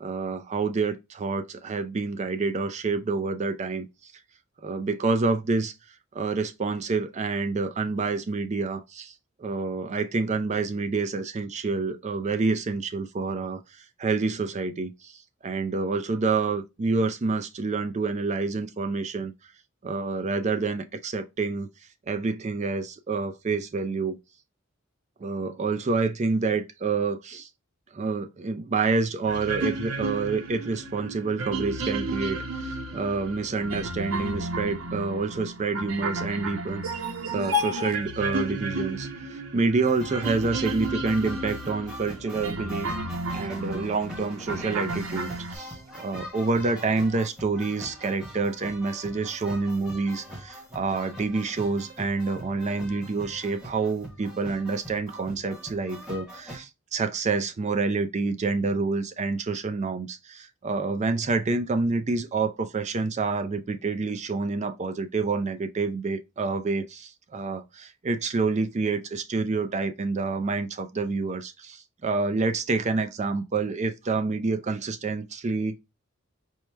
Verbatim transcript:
uh, how their thoughts have been guided or shaped over the time. Uh, because of this uh, responsive and uh, unbiased media, uh, I think unbiased media is essential, uh, very essential for a healthy society. And uh, also, the viewers must learn to analyze information uh, rather than accepting everything as uh, face value. Uh, also, I think that uh, uh, biased or ir- uh, irresponsible coverage can create uh, misunderstanding, spread uh, also spread rumors and deepen the social uh, divisions. Media also has a significant impact on cultural belief and uh, long-term social attitudes. Uh, over the time, the stories, characters, and messages shown in movies, uh, T V shows, and uh, online videos shape how people understand concepts like uh, success, morality, gender roles, and social norms. Uh, when certain communities or professions are repeatedly shown in a positive or negative way, uh, way uh, it slowly creates a stereotype in the minds of the viewers. Uh, let's take an example. If the media consistently